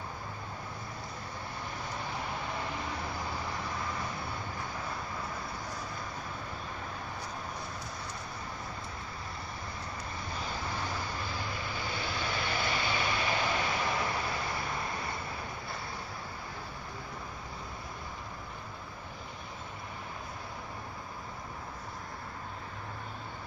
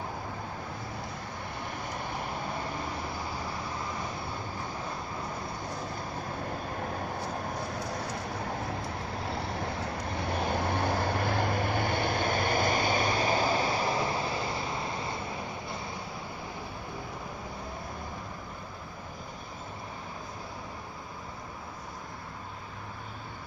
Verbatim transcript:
(no speech)